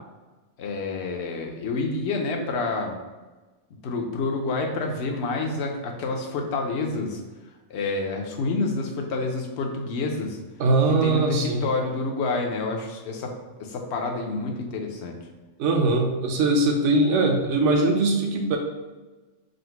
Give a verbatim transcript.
é, eu iria, né, para pro, pro Uruguai para ver mais a, aquelas fortalezas, é, as ruínas das fortalezas portuguesas que tem no Ah, sim. território do Uruguai, né? Eu acho essa, essa parada aí muito interessante. Aham. Você, você tem. É, eu imagino que isso fique